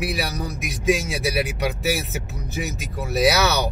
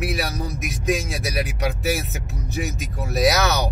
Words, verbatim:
Milan non disdegna delle ripartenze pungenti con Leao.